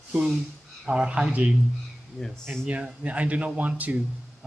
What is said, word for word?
who are hiding. Yes. And yeah, I do not want to